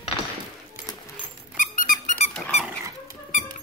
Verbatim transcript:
(no speech)